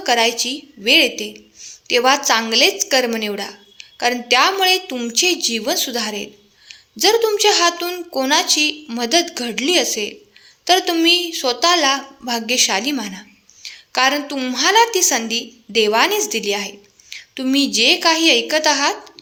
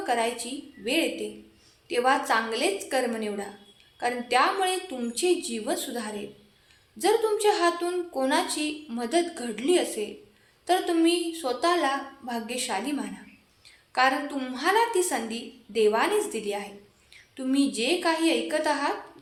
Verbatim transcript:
करायची वेळ येते तेव्हा चांगलेच कर्म निवडा, कारण त्यामुळे तुमचे जीवन सुधारेल. जर तुमच्या हातून कोणाची मदत घडली असेल तर तुम्ही स्वतःला भाग्यशाली माना, कारण तुम्हाला ती संधी देवानेच दिली आहे. तुम्ही जे काही ऐकत आहात